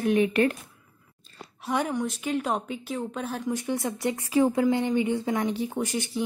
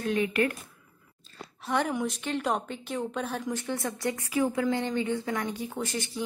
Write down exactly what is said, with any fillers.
related हर मुश्किल topic के ऊपर, हर मुश्किल सब्जेक्ट्स के ऊपर मैंने वीडियोस बनाने की कोशिश की